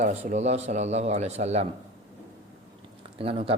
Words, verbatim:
Rasulullah Shallallahu Alaihi Wasallam dengan ungkapan